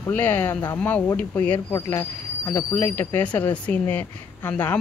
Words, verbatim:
பிள்ளை அந்த அம்மா ஓடி போய் ஏர்போர்ட்டில் அந்த பிள்ளைகிட்ட பேசுகிற சீனு, அந்த